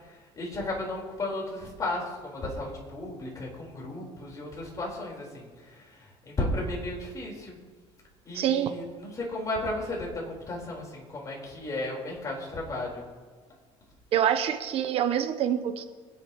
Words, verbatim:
a gente acaba não ocupando outros espaços, como o da saúde pública, com grupos e outras situações, assim. Então, pra mim é meio difícil. E Sim. não sei como é pra você dentro da computação, assim, como é que é o mercado de trabalho. Eu acho que, ao mesmo tempo que